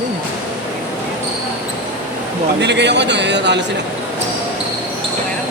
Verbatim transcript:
Pag nilagay ako doon, natalo sila.